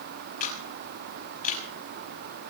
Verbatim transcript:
(no speech)